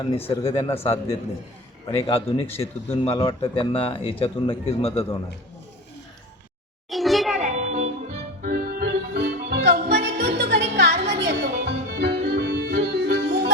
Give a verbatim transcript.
निसर्ग त्यांना साथ देत नाही, पण एक आधुनिक शेतीतून मला वाटतं त्यांना याच्यातून नक्कीच मदत होणार. इंजिनियर आहे, कंपनीतून तू घरी कारमध्ये येतो,